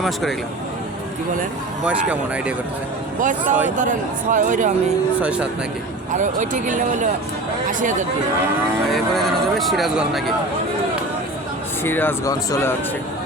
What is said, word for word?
মাস করে এগুলো কি বলেন বয়স কেমন আইডিয়া করতেছে বয়স তো ধরেন ছয় ওইটা আমি ছয় সাত নাকি আর ওইটা কিনলে হলো আশি হাজার দিয়ে এরপরে জানা যাবে সিরাজগঞ্জ নাকি সিরাজগঞ্জ চলে আসছে